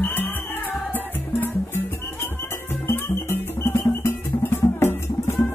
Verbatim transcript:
(no speech)